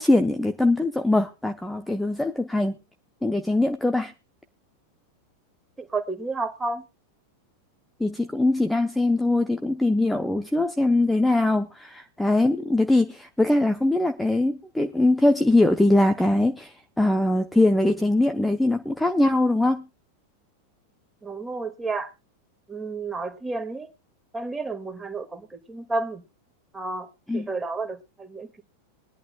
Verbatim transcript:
triển những cái tâm thức rộng mở và có cái hướng dẫn thực hành những cái chánh niệm cơ bản. Chị có tính đi học không? Thì chị cũng chỉ đang xem thôi, thì cũng tìm hiểu trước xem thế nào. Đấy, thế thì với cả là không biết là cái, cái theo chị hiểu thì là cái uh, thiền và cái chánh niệm đấy thì nó cũng khác nhau đúng không? Đúng rồi chị ạ. Uhm, nói thiền ý, em biết ở một Hà Nội có một cái trung tâm uh, thì tới đó là được trải nghiệm